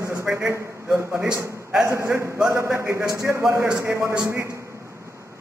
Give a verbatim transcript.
suspended, they were punished. As a result, because of that, industrial workers came on the street